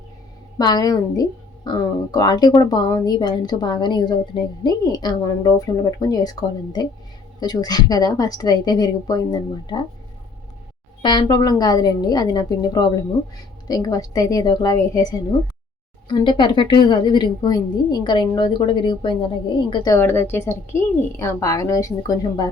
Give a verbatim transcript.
బాగానే ఉంది. క్వాలిటీ కూడా బాగుంది. ప్యాంట్స్ బాగానే యూజ్ అవుతున్నాయి, కానీ మనం లో ఫ్లేమ్లో పెట్టుకొని చేసుకోవాలంతే. సో చూసారు కదా, ఫస్ట్ అయితే విరిగిపోయిందనమాట. ప్యాన్ ప్రాబ్లం కాదులేండి, అది నా పిండి ప్రాబ్లము. ఇంకా ఫస్ట్ అయితే ఏదో ఒకలా వేసేసాను, అంటే పర్ఫెక్ట్గా కాదు, విరిగిపోయింది. ఇంకా రెండోది కూడా విరిగిపోయింది అలాగే. ఇంకా థర్డ్ది వచ్చేసరికి బాగానే వచ్చింది, కొంచెం